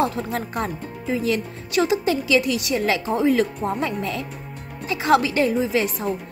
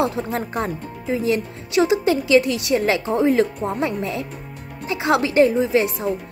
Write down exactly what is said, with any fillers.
ảo thuật ngăn cản. Tuy nhiên, chiêu thức tên kia thi triển lại có uy lực quá mạnh mẽ. Thạch Hạo bị đẩy lui về sau,